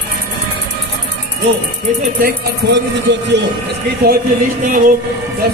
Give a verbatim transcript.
So, bitte denkt an folgende Situation. Es geht heute nicht darum, dass